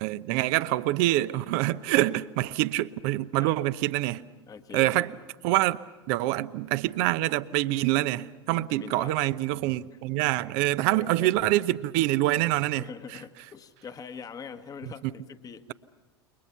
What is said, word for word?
เออยังไงก็ขอบคุณที่มาคิดมามาร่วมกันคิดนะเนี่ยโอเคเออถ้าเพราะว่าเดี๋ยวอาอาทิตย์หน้าก็จะไปบินแล้วเนี่ยถ้ามันติดบิน เกาะขึ้นมาจริงๆก็คงคงยากเออแต่ถ้าเอาชีวิตรอดได้สิบปีเนี่ยรวยแน่นอนนะเนี่ยจะพยายามแล้วกันให้มันรอดถึงสิบปี